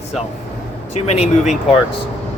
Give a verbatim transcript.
itself. Too many moving parts.